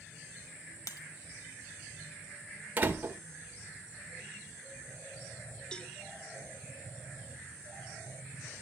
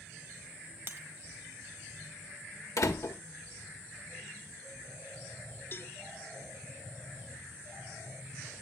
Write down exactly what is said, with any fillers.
(no speech)